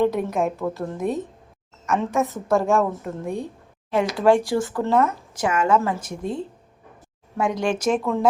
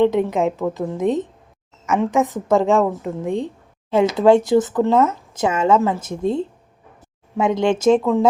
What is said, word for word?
Drink అయిపోతుంది. అంత సూపర్గా ఉంటుంది. హెల్త్ వైజ్ చూసుకున్నా చాలా మంచిది. మరి లేట్ చేయకుండా